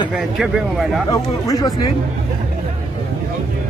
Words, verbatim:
Champion, my lad. Which was name?